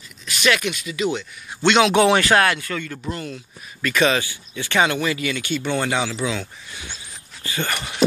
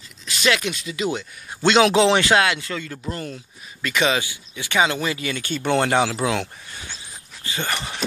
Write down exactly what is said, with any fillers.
seconds to do it. We're going to go inside and show you the broom because it's kind of windy and it keep blowing down the broom. So.